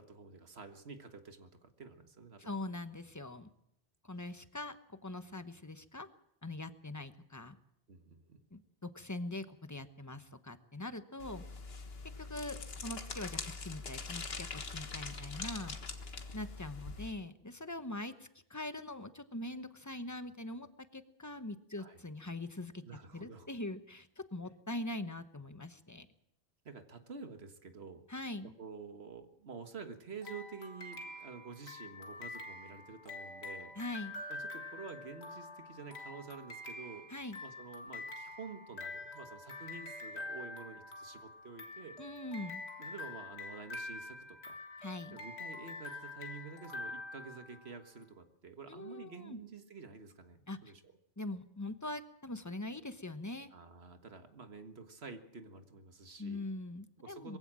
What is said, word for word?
ットフォームというかサービスに偏ってしまうとかっていうのがあるんですよね、多分。そうなんですよ。これしか、ここのサービスでしか、あの、やってないとか、うんうんうん。うん、独占でここでやってますとかってなると、結局この月はじゃあこっちみたい、この月はこっちみたいみたいな、なっちゃうので、で、それを毎月変えるのもちょっとめんどくさいなみたいに思った結果、みっつよっはい。つに入り続けちゃなるってるってほど。いう、ちょっともったいないなと思いまして。だから例えばですけど、ま、はい。こう、ま、おそらく定常的にあの、ご自身もご家族も見られてると思うんで、はい。ま、ちょっとこれは現実的じゃない可能性あるんですけど、はい。ま、その、ま、基本となる、ま、その作品数が多いものにひとつ絞っておいて、うーん。例えば、まあ、あの、話題の新作とか、はい。見たい映画が出たタイミングだけそのいっかげつだけ契約するとかって、これうあんまり現ーん。実的じゃないですかね？あ、どうでしょう？でもほんとは多分それがいいですよね。ああ、ただ、ま、めんどくさいっていうのもあると思いますうーし、ん、こう、そこのでも